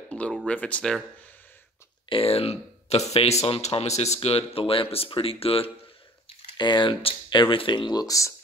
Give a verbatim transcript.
little rivets there. And the face on Thomas is good. The lamp is pretty good. And everything looks